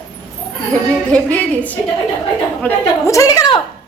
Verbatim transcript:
ঘেবড়িয়ে দিয়েছি। মুছে দিলি কেন?